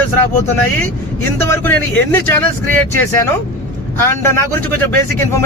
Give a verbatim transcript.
రాబోతున్నాయి. ఇంతవరకు నేను ఎన్ని ఛానల్స్ క్రియేట్ చేశాను అండ్ నా గురించి కొంచెం బేసిక్ ఇన్ఫర్మేషన్